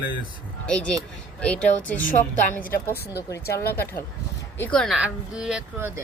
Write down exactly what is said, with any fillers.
এই যে এটা হচ্ছে শক্ত, আমি যেটা পছন্দ করি চাল্লা কাঁঠাল ই করে না, আর দুই এক দেন।